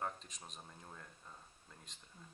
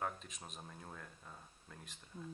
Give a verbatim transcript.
praktično zamenjuje ministre.